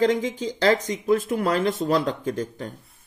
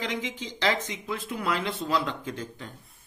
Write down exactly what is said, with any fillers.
करेंगे कि x equals to minus one रख के देखते हैं।